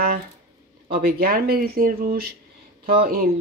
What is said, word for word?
آب گرم بریزین روش تا این